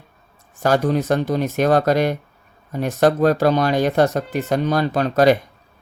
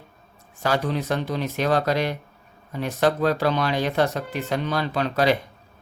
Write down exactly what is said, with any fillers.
સાધુની સંતોની સેવા કરે અને સગવડ પ્રમાણે યથાશક્તિ સન્માન પણ કરે.